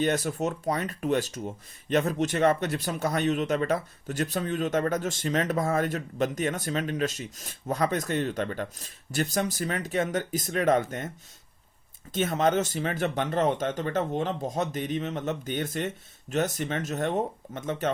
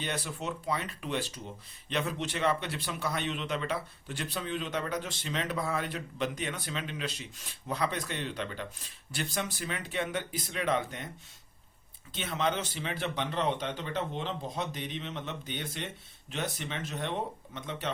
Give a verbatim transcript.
A S O four point two H two O. या फिर पूछेगा आपका जिप्सम कहाँ यूज होता है बेटा, तो जिप्सम यूज होता है बेटा जो सीमेंट हमारी जो बनती है ना सीमेंट इंडस्ट्री, वहां पे इसका यूज होता है बेटा। जिप्सम सीमेंट के अंदर इसलिए डालते हैं कि हमारा जो सीमेंट जब बन रहा होता है तो बेटा वो ना बहुत देरी में मतलब देर से जो है सीमेंट जो है वो मतलब क्या